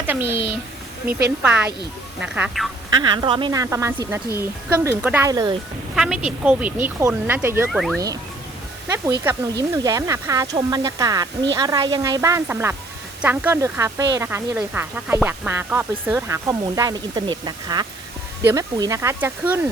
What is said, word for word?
จะมีมีเฟรนช์ฟรายอีกนะคะอาหารรอไม่นานประมาณสิบนาทีเครื่องดื่มก็ได้เลยถ้าไม่ติดโควิดนี่คนน่าจะเยอะกว่านี้แม่ปุ๋ยกับหนูยิ้มหนูแย้มนะพาชมบรรยากาศมีอะไรยังไงบ้างสำหรับจังเกิลเดอะคาเฟ่นะคะนี่เลยค่ะถ้าใครอยากมาก็ไปเสิร์ชหาข้อมูลได้ในอินเทอร์เน็ตนะคะเดี๋ยวแม่ปุ๋ยนะคะจะขึ้น